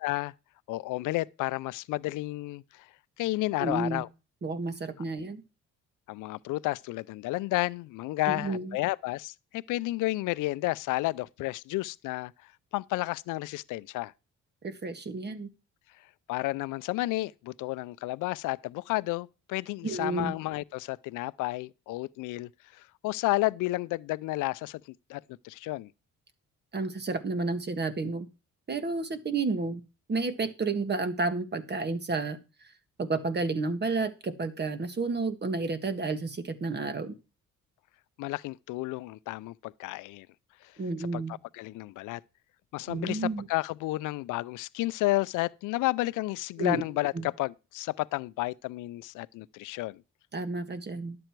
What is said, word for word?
pasta o omelette para mas madaling kainin Mm, araw-araw. mukhang masarap nga 'yan. Ang mga prutas tulad ng dalandan, mangga at Mm. bayabas ay pwedeng gawing merienda, salad o fresh juice na pampalakas ng resistensya. Refreshing 'yan. Para naman sa mani, buto ng kalabasa at abukado, pwedeng isama ang Mm. mga ito sa tinapay, oatmeal o salad bilang dagdag na lasa sa at nutrisyon. Ang sasarap naman ng sinabi mo. Pero sa tingin mo, may epekto rin ba ang tamang pagkain sa pagpapagaling ng balat kapagka nasunog o nairita dahil sa sikat ng araw? Malaking tulong ang tamang pagkain sa Mm. pagpapagaling ng balat. Mas mabilis na Hmm, pagkakabuo ng bagong skin cells at nababalik ang sigla ng balat mm. kapag sapat ang vitamins at nutrisyon. Tama ka diyan.